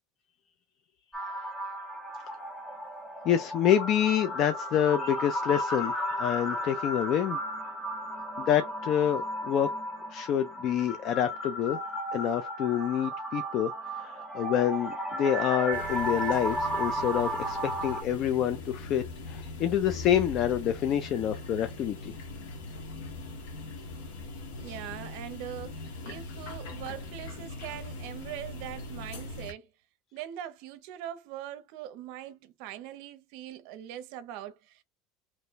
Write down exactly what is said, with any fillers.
Yes, maybe that's the biggest lesson I'm taking away, that uh, work should be adaptable enough to meet people uh, when they are in their lives instead of expecting everyone to fit into the same narrow definition of productivity. Yeah, and uh, if uh, workplaces can embrace that mindset, then the future of work uh, might finally feel less about